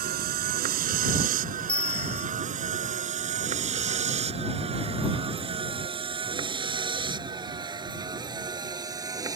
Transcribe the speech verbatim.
(no speech)